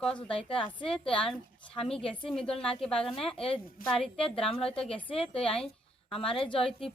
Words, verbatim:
কচুদাইতে আছে তো আর স্বামী গেছে মৃদুল নাকি বাগানে বাড়িতে দ্রাম লইতে গেছে তো আমি আমার জয়তি